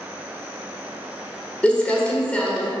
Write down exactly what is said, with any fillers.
Disgusting sound.